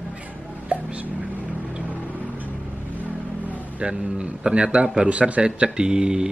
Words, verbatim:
Dan ternyata barusan saya cek di